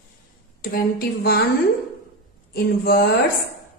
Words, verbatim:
twenty-one inverse